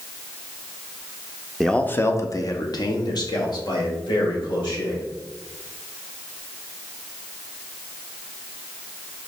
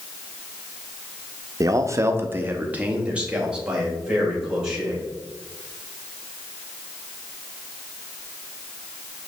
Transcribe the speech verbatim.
They all felt that they had retained their scalps by a very close shave.